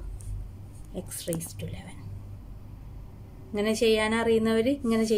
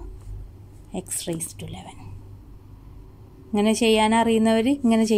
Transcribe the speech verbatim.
X raise to eleven. ഇങ്ങനെ ചെയ്യാൻ അറിയുന്നവർ ഇങ്ങനെ